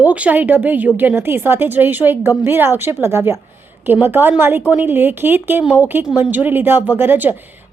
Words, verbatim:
લોકશાહી ઢબે યોગ્ય નથી। સાથે જ રહીશોએ ગંભીર આક્ષેપ લગાવ્યા કે મકાન માલિકોની લેખિત કે મૌખિક મંજૂરી લીધા વગર જ